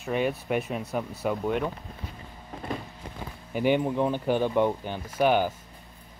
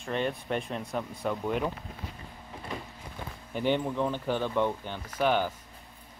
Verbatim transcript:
threads, especially in something so brittle. And then we're going to cut a bolt down to size.